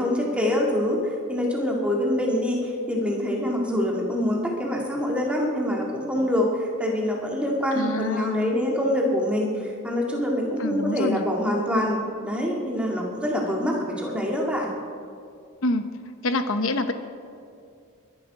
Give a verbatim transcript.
không thiết kế các thứ. Thì nói chung là với bên mình đi, thì mình thấy là mặc dù là mình cũng muốn tách cái mạng xã hội ra lắm, nhưng mà nó cũng không được, tại vì nó vẫn liên quan một phần nào À. đấy đến công việc của mình. Và nói chung là mình cũng Ừm, không có đúng thể rồi là này. bỏ hoàn toàn. Đấy, nên là nó cũng rất là vướng mắc ở cái chỗ đấy đó bạn. Ừm, thế là có nghĩa là bây